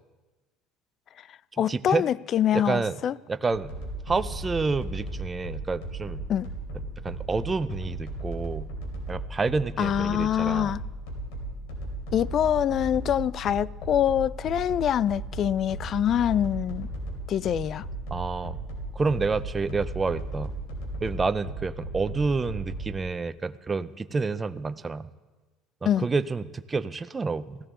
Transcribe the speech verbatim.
좀 어떤 딥해? 느낌의 약간 하우스? 약간 하우스 뮤직 중에 약간 좀 응. 약간 어두운 분위기도 있고 약간 밝은 느낌의 분위기도 있잖아. 아, 이분은 좀 밝고 트렌디한 느낌이 강한 디제이야. 아, 그럼 내가 제, 내가 좋아하겠다. 왜냐면 나는 그 약간 어두운 느낌의 약간 그런 비트 내는 사람들 많잖아. 난 응. 그게 좀 듣기가 좀 싫더라고.